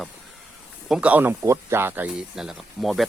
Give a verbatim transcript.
ผมก็เอาน้ำกรดจากไอ้นั่นแหละครับหม้อแบต